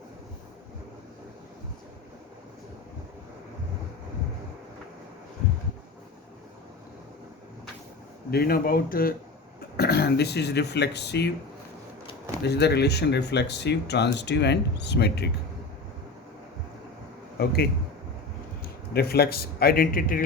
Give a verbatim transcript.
Do you know about uh, this is reflexive, this is the relation reflexive, transitive and symmetric. Okay, reflex identity